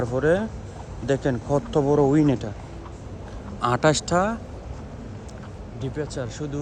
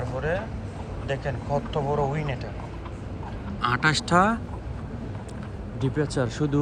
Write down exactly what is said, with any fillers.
তারপরে দেখেন কত বড় উইন, এটা আঠাশটা ডিপেচার শুধু